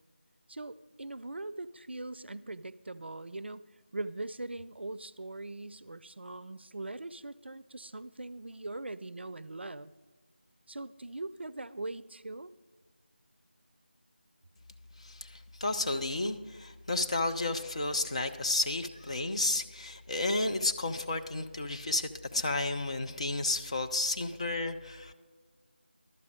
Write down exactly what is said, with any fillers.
So, in a world that feels unpredictable, you know, revisiting old stories or songs let us return to something we already know and love. So, do you feel that way too? Totally. Nostalgia feels like a safe place, and it's comforting to revisit a time when things felt simpler